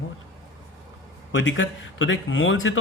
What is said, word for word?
कोई दिक्कत? तो देख मोल से तो